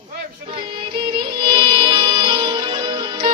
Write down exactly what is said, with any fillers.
(no speech)